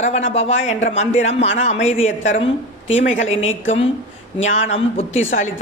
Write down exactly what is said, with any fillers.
சரவணபவா என்ற மந்திரம் மன அமைதியை தரும், தீமைகளை நீக்கும், ஞானம், புத்திசாலித்தனம்